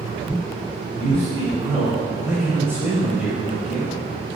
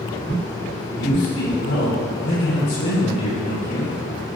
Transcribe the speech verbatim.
You speak, no, they can't swim with you.